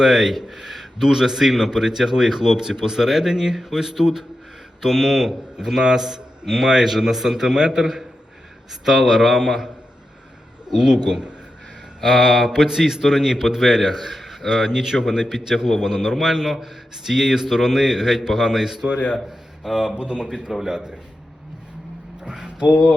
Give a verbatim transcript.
Цей дуже сильно перетягли хлопці посередині, ось тут. Тому в нас майже на сантиметр стала рама луком. А по цій стороні, по дверях, нічого не підтягло, воно нормально. З цієї сторони геть погана історія. Будемо підправляти. По